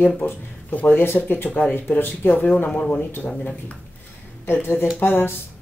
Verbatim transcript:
tiempos, pues podría ser que chocarais, pero sí que os veo un amor bonito también aquí. El tres de espadas,